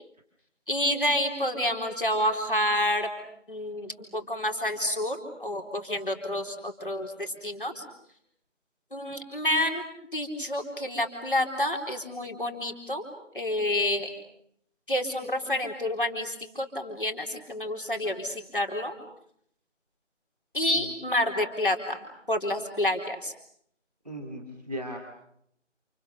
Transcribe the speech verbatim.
Y de ahí podríamos ya bajar um, un poco más al sur o cogiendo otros, otros destinos. Um, me han dicho que La Plata es muy bonito, eh, que es un referente urbanístico también, así que me gustaría visitarlo. Y Mar de Plata, por las playas. Mm, ya.